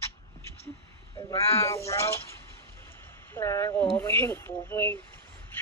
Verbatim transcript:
Wow, bro. Nah, gue ngomongin bumi.